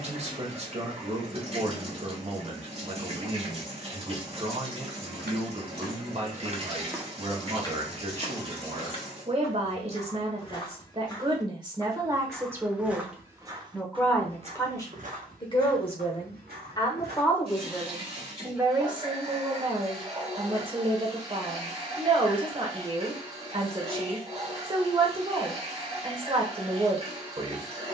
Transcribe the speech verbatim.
Imagine Sprint's dark robe before him for a moment, like a wing, and withdrawing it, revealed a room by daylight where a mother and her children were. Whereby it is manifest that goodness never lacks its reward, nor crime its punishment. The girl was willing, and the father was willing, and very soon they were married, and went to live at the farm. "No, it is not you," answered she. So he went away, and slept in the wood.